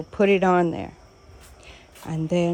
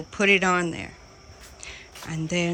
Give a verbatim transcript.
Put it on there. And then